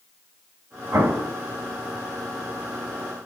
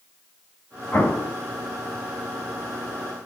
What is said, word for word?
(no speech)